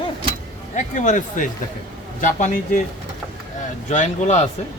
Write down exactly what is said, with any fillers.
একেবারে ফ্রেশ। দেখেন জাপানি যে জয়েন্টগুলো আছে